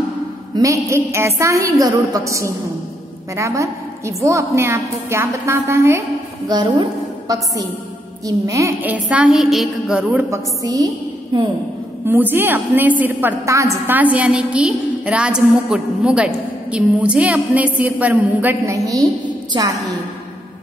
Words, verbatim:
मैं एक ऐसा ही गरुड़ पक्षी हूँ, बराबर, कि वो अपने आप को क्या बताता है, गरुड़ पक्षी, कि मैं ऐसा ही एक गरुड़ पक्षी हूँ। मुझे अपने सिर पर ताज, ताज यानी कि राज मुकुट, मुगट, कि मुझे अपने सिर पर मुगट नहीं चाहिए।